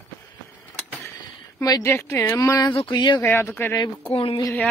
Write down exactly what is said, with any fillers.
भाई देखते हैं, मैंने तो कही है गया तो कह रहे कौन मेरे